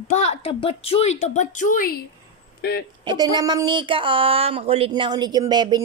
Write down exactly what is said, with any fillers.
Ba, tabatsoy, tabatsoy. Ito na, Ma'am Nika, oh. Makulit na ulit yung bebe